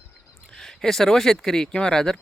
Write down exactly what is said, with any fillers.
हे सर्व शेतकरी किंवा रादर